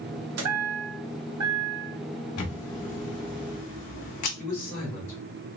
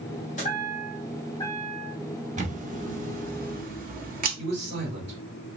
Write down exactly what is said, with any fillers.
He was silent.